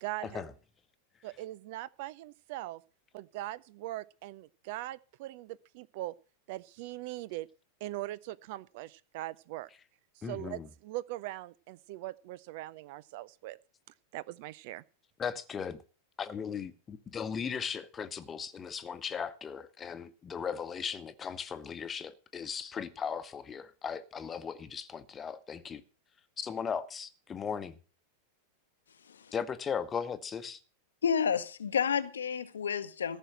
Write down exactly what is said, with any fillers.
God has, so it is not by himself, but God's work and God putting the people that he needed in order to accomplish God's work. So mm-hmm. let's look around and see what we're surrounding ourselves with. That was my share. That's good. I really, the leadership principles in this one chapter and the revelation that comes from leadership is pretty powerful here. I, I love what you just pointed out. Thank you. Someone else. Good morning. Deborah Terrell, go ahead, sis. Yes, God gave wisdom